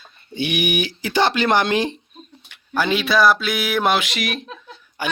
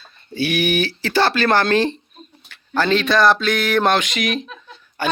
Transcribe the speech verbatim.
इथं आपली मामी आणि इथं आपली मावशी